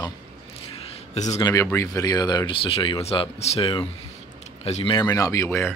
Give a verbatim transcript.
This is going to be a brief video though, just to show you what's up. So, as you may or may not be aware,